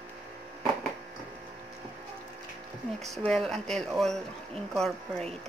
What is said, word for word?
Mix well until all incorporated.